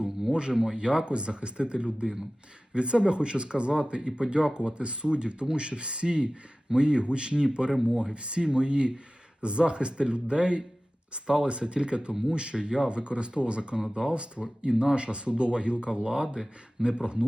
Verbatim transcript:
можемо якось захистити людину. Від себе хочу сказати і подякувати суддів, тому що всі мої гучні перемоги, всі мої захисти людей сталося тільки тому, що я використовував законодавство і наша судова гілка влади не прогнула